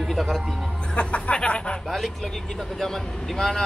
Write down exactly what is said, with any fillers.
kita Kartini. Balik lagi kita ke zaman dimana